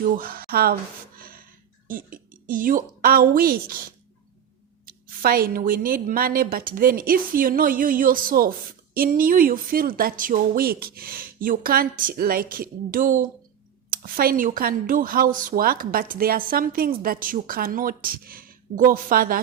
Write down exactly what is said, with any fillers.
you have you are weak, fine, we need money. But then if you know you yourself, in you you feel that you're weak, you can't like do, fine, you can do housework, but there are some things that you cannot go further